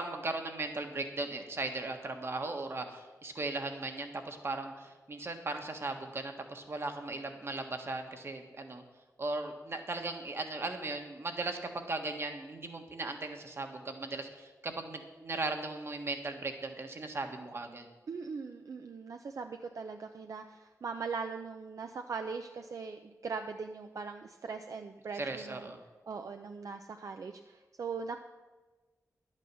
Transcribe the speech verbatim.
magkaroon ng mental breakdown, eh, it's either, ah, trabaho or, ah, eskuwelahan man 'yan tapos parang minsan parang sasabog ka na tapos wala kang mailab malabasan kasi ano or na talagang i-ano alam mo 'yun, madalas kapagka ganyan hindi mo inaantay na sasabog ka, madalas kapag nag nararamdaman mo may mental breakdown ka na sinasabi mo kaagad. Mm, mm. Nasasabi ko talaga kina mama lalo nung nasa college kasi grabe din yung parang stress and pressure Stress, nung oo. oo, nung nasa college. So, nak